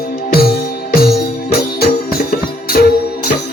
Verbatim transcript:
(no speech)